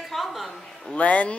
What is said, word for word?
Call them. Len.